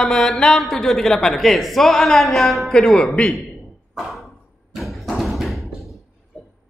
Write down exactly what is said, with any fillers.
enam, tujuh, tiga, lapan. Okey, soalan yang kedua, B.